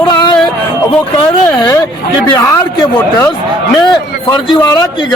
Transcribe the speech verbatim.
रहा है, वो कह रहे हैं कि बिहार के वोटर्स ने फर्जीवाड़ा की